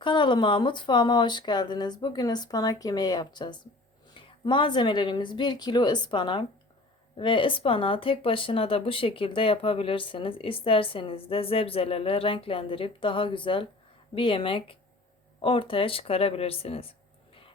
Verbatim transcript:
Kanalıma, mutfağıma hoş geldiniz. Bugün ıspanak yemeği yapacağız. Malzemelerimiz bir kilo ıspanak ve ıspanağı tek başına da bu şekilde yapabilirsiniz. İsterseniz de zebzelerle renklendirip daha güzel bir yemek ortaya çıkarabilirsiniz.